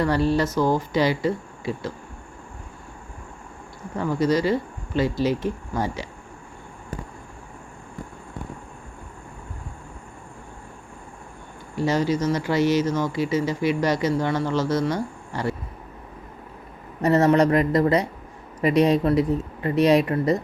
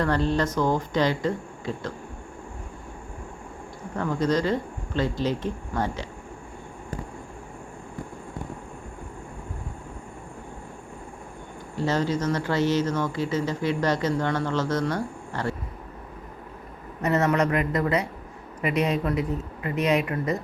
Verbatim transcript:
നല്ല സോഫ്റ്റായിട്ട് കിട്ടും. അപ്പോൾ നമുക്കിതൊരു പ്ലേറ്റിലേക്ക് മാറ്റാം. എല്ലാവരും ഇതൊന്ന് ട്രൈ ചെയ്ത് നോക്കിയിട്ട് ഇതിൻ്റെ ഫീഡ്ബാക്ക് എന്താണെന്നുള്ളത് ഒന്ന് അറിയാം. അങ്ങനെ നമ്മളെ ബ്രെഡ് ഇവിടെ റെഡി ആയിക്കൊണ്ടിരി റെഡി ആയിട്ടുണ്ട്.